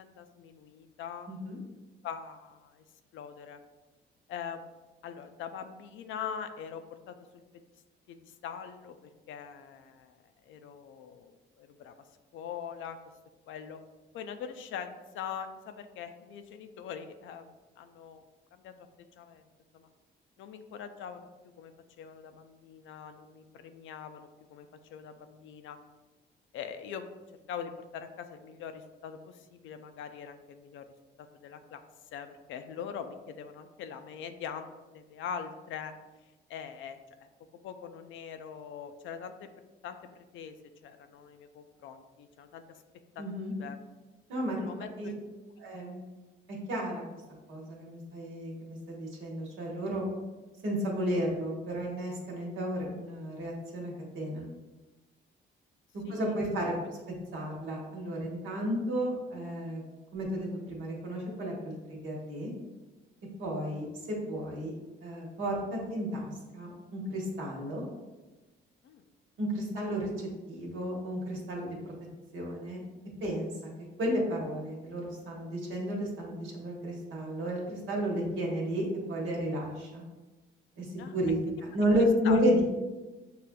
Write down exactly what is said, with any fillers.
Tenda sminuita, Mh-mh. fa esplodere. Ehm, allora da bambina ero portata sul pedis piedistallo perché ero ero brava a scuola, questo e quello. Poi in adolescenza, chissà perché, i miei genitori, ehm, hanno cambiato atteggiamento, insomma, non mi incoraggiavano più come facevano da bambina, non mi premiavano più come facevo da bambina. E io cercavo di portare a casa il miglior risultato possibile, magari era anche il miglior risultato della classe, perché loro mi chiedevano anche la media delle altre, e cioè poco poco non ero c'era tante pre tante pretese c'erano nei miei confronti, c'erano tante aspettative. Mh-mh. No, ma Nel momento in infatti cui è è chiara questa cosa che mi stai che mi stai dicendo, cioè loro senza volerlo, però innescano in te un re una reazione a catena. Tu cosa puoi sì, fare per spezzarla? Allora intanto, ehm, come t'ho detto prima, riconosci qual è quel trigger lì e poi se puoi, ehm, portati in tasca un cristallo mh, un cristallo ricettivo o un cristallo di protezione e pensa che quelle parole che loro stanno dicendo, le stanno dicendo al cristallo e il cristallo le tiene lì e poi le rilascia, le ah, e che sicurifica. tipo di Non le non le di cristallo?